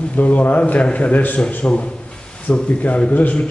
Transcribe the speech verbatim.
dolorante anche adesso, insomma, zoppicare. Cosa succede?